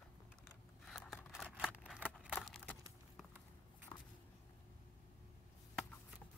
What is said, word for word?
(no speech)